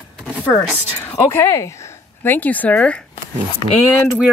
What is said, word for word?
first. Okay, thank you, sir. And we're